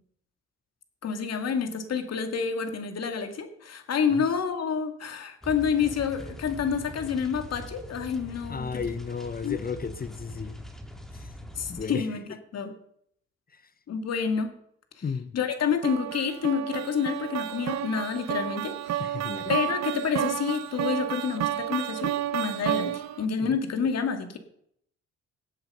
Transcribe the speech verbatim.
¿Cómo se llama en estas películas de Guardianes de la Galaxia? ¡Ay, no! Cuando inició cantando esa canción en mapache, ¡ay, no! Ay, no, ese Rocket, sí, sí, sí. Sí, me Bueno. encantó. Bueno, Mm. yo ahorita me tengo que ir, tengo que ir a cocinar porque no he comido nada, literalmente. Dale. Pero, ¿qué te parece si tú y yo continuamos esta conversación más adelante? En diez minuticos me llamas si quieres.